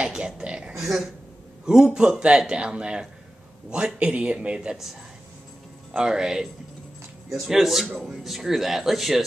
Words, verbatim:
I get there? Who put that down there? What idiot made that sign? Alright. Guess where we're going. Screw that. Let's just